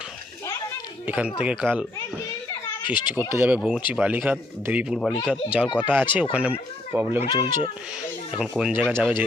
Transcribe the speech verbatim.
এখান থেকে কাল ফিস্টি করতে যাবে বৌচি বালিঘাট, দেবীপুর বালিঘাট যাওয়ার কথা আছে, ওখানে প্রবলেম চলছে এখন কোন জায়গা যাবে